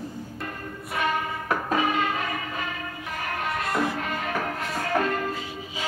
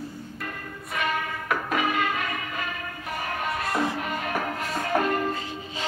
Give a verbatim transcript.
(no speech)